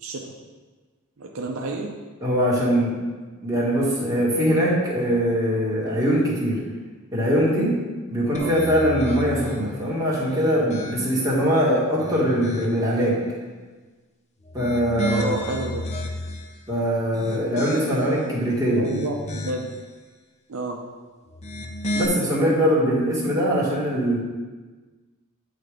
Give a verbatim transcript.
الشتاء. الكلام ده حقيقي؟ هو عشان يعني بص آه، في هناك آه، عيون كتير. العيون دي بيكون فيها فعلا ميه سخنه، فهم عشان كده بس بيستخدموها اكتر لل- للعلاج. ف اه، حلو ده. فالعيون دي اسمها العيون الكبريتيه. اه. بس سميت بقى بالاسم ده علشان